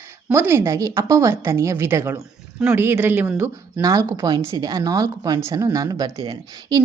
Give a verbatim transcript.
ಮೊದಲನೇದಾಗಿ ಅಪವರ್ತನೆಯ ವಿಧಗಳು. ನೋಡಿ, ಇದರಲ್ಲಿ ಒಂದು ನಾಲ್ಕು ಪಾಯಿಂಟ್ಸ್ ಇದೆ. ಆ ನಾಲ್ಕು ಪಾಯಿಂಟ್ಸನ್ನು ನಾನು ಬರ್ತಿದ್ದೇನೆ. ಈ